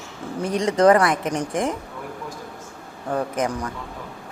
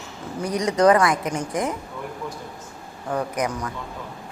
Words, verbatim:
మీ ఇల్లు దూరం ఎక్కడి నుంచి? ఓకే అమ్మ.